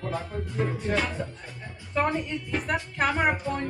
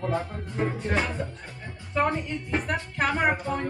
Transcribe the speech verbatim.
Tony, is, is that camera point?